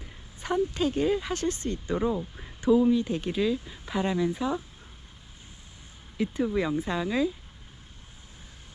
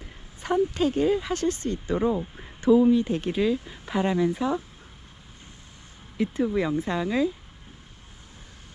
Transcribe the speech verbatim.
선택을 하실 수 있도록 도움이 되기를 바라면서 유튜브 영상을